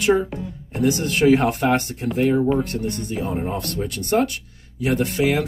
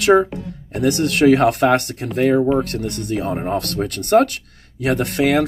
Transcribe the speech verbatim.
and this is to show you how fast the conveyor works, and this is the on and off switch and such. You have the fan